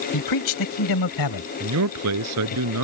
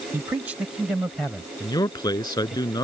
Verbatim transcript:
He preached the kingdom of heaven. In your place I do not.